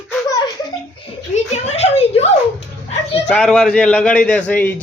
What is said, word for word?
ચાર વાર જે લગાડી દેશે એ